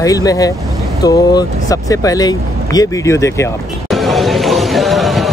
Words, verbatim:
साहिल में है, तो सबसे पहले ये वीडियो देखें आप।